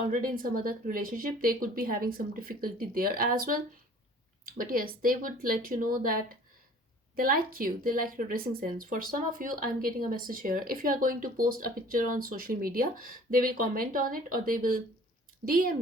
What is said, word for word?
already in some other relationship, they could be having some difficulty there as well. But yes, they would let you know that they like you, they like your dressing sense. For some of you, I'm getting a message here. If you are going to post a picture on social media, they will comment on it, or they will D M